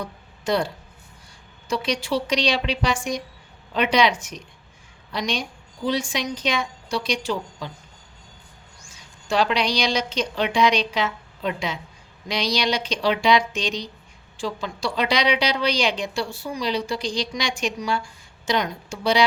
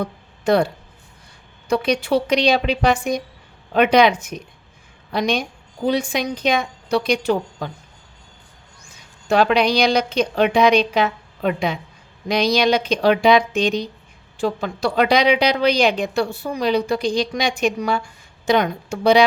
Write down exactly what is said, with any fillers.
ઉત્તર તો કે છોકરી આપણી પાસે અઢાર છે અને કુલ સંખ્યા તો કે ચોપન. તો આપણે અહીંયા લખીએ અઢાર એકા અઢાર ને અહીંયા લખીએ અઢાર તેરી ચોપન. તો અઢાર અઢાર વયા ગયા તો શું મળ્યું તો કે એકના છેદમાં ત્રણ તો બરાબર